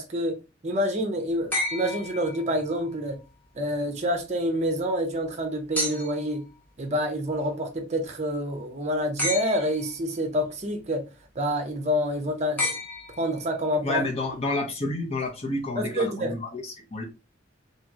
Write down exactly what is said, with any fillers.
Parce que imagine, imagine, tu leur dis par exemple, euh, tu as acheté une maison et tu es en train de payer le loyer. Et bah, ils vont le reporter peut-être euh, au manager et si c'est toxique, bah, ils vont, ils vont t'in- prendre ça comme un Ouais, point. mais dans, dans l'absolu, dans l'absolu, quand on Parce est que quatre, on je est marié, c'est cool.